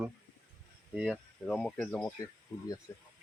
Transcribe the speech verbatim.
এয়া ৰমকে জমকে ফুলি আছে।